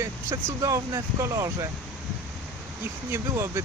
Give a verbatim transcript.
Przecudowne w kolorze. Ich nie byłoby